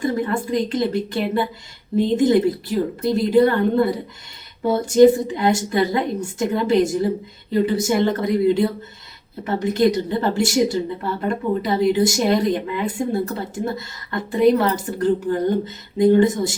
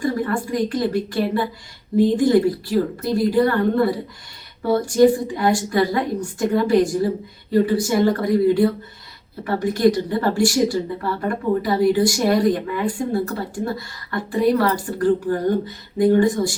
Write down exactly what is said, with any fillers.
മാത്രമേ ആ സ്ത്രീക്ക് ലഭിക്കേണ്ട നീതി ലഭിക്കുകയുള്ളൂ. ഈ വീഡിയോ കാണുന്നവർ ഇപ്പോൾ ചിയേഴ്സ് വിത്ത് ആഷിത്തറുടെ ഇൻസ്റ്റഗ്രാം പേജിലും യൂട്യൂബ് ചാനലിലൊക്കെ അവർ ഈ വീഡിയോ പബ്ലിക് ചെയ്തിട്ടുണ്ട് പബ്ലിഷ് ചെയ്തിട്ടുണ്ട്. അപ്പോൾ അവിടെ പോയിട്ട് ആ വീഡിയോ ഷെയർ ചെയ്യാം. മാക്സിമം നിങ്ങൾക്ക് പറ്റുന്ന അത്രയും വാട്സപ്പ് ഗ്രൂപ്പുകളിലും നിങ്ങളുടെ സോഷ്യൽ